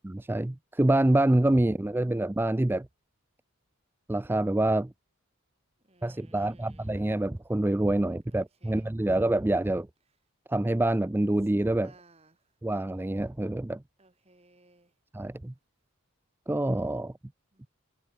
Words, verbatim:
อ่าใช่คือบ้านบ้านมันก็มีมันก็จะเป็นแบบบ้านที่แบบราคาแบบว่าห้าสิบล้านอัพอะไรเงี้ยแบบคนรวยๆหน่อยที่แบบเงินมันเหลือก็แบบอยากจะทำให้บ้านแบบมันดูดีแล้วแบบอ่าวางอะไรเงี้ยเออแบบโอเคใช่ก็